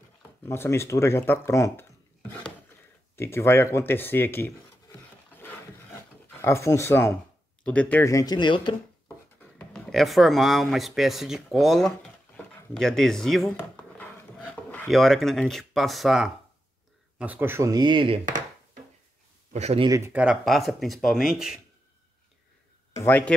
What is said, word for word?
Nossa mistura já está pronta. O que que vai acontecer aqui? A função do detergente neutro é formar uma espécie de cola, de adesivo, e a hora que a gente passar nas cochonilhas, cochonilha de carapaça principalmente, vai quebrar.